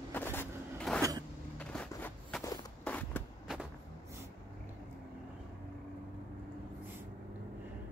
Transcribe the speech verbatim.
(no speech)